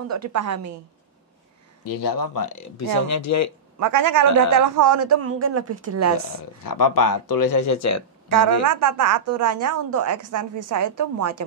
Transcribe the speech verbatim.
untuk dipahami. Ya nggak apa-apa, bisanya ya. Dia. Makanya kalau uh, udah telepon itu mungkin lebih jelas. Ya, nggak apa-apa, tulis aja chat. Karena nanti. Tata aturannya untuk extend visa itu macam